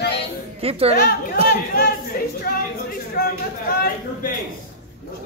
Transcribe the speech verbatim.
Keep turning. Yeah, good, good. Stay strong, stay strong. That's right. Your base.